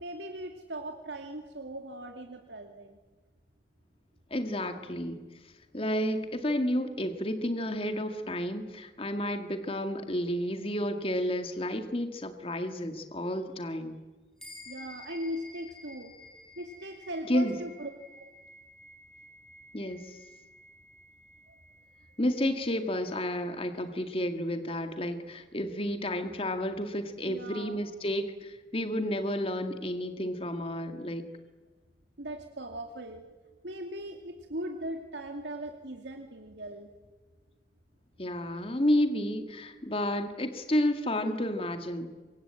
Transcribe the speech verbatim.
maybe we'd stop trying so hard in the present. Exactly. Like, if I knew everything ahead of time, I might become lazy or careless. Life needs surprises all the time. Yeah, and mistakes too. Mistakes help us Yes, to grow. yes. Mistakes shape us. I, I completely agree with that. Like, if we time travel to fix every Yeah, mistake, we would never learn anything from our, like, that's powerful. Maybe it's good that time travel isn't real. yeah, maybe, but it's still fun to imagine.